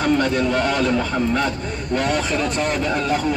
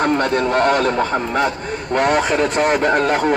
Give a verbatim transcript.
محمد وآل محمد وآخر تابع له